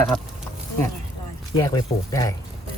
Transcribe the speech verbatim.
นะครับเนี่ยแยกไปปลูกได้